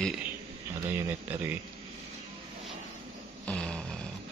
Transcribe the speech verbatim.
ada unit dari uh,